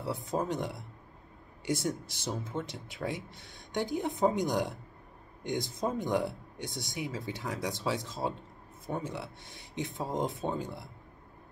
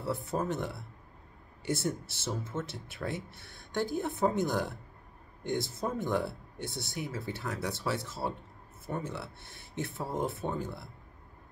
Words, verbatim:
a formula isn't so important, right? The idea of formula is formula is the same every time. That's why it's called formula. You follow a formula.